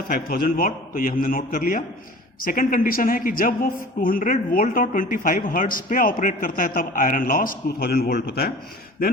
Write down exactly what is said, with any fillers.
Five thousand what, तो ये हमने नोट कर लिया। सेकंड कंडीशन है कि जब वो टू हंड्रेड वोल्ट और ट्वेंटी फाइव हर्ट्ज पे ऑपरेट करता है तब iron loss two thousand volt होता है। देन